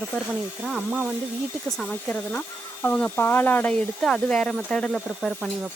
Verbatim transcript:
Prepare பண்ணியிருக்கிறேன். அம்மா வந்து வீட்டுக்கு சமைக்கிறதுனா அவங்க பாலாடை எடுத்து அது வேறு மெத்தடில் ப்ரிப்பேர் பண்ணி வைப்பாங்க.